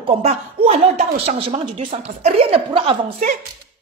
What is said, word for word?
combat ou alors dans le changement du deux cent trente. Rien ne pourra avancer.